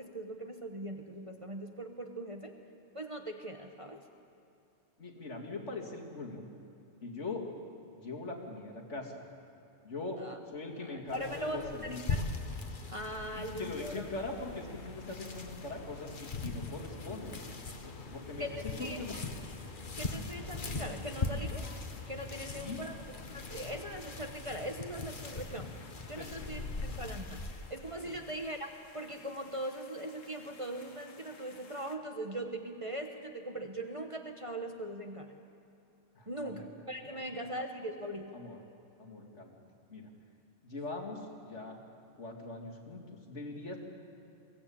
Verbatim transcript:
es que es lo que me estás diciendo, que supuestamente es por, por tu jefe, pues no te queda, ¿sabes? Mira, a mí me parece el colmo. Y yo llevo la comida a la casa. Yo ah. soy el que me encarga. ¿Ahora me lo vas a poner en cara? Ay, te lo digo en cara porque es que tú me estás diciendo para cosas y no corresponden. Porque ¿Qué te estoy ¿Qué te estoy echando en cara? ¿Que no salimos? ¿Que no tienes ningún para? Eso no es echarte en cara, eso no es hacer reclamo. Yo no te estoy recalando. Es como si yo te dijera, porque como todo ese tiempo, todos esos meses que no tuviste trabajo, entonces yo te quité esto, yo te compré. Yo nunca te he echado las cosas en cara. Nunca. Para que me vengas a decir eso ahorita. Amor, amor, cálmate. Mira, llevamos ya cuatro años juntos. Deberías